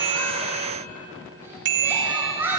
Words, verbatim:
(no speech)